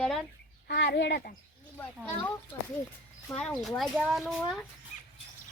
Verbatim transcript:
hidden હારું હેડા તા બતાવો પછી મારે ઊંઘવા જવાનું હોય